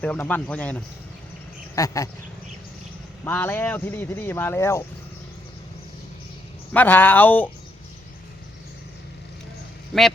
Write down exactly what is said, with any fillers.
เติมน้ำมันพ่อใหญ่น่ะ มาแล้วที่นี่ที่นี่มาแล้วมาถ่าเอา